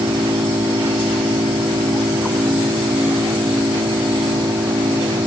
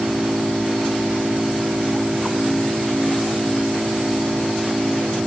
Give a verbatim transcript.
(no speech)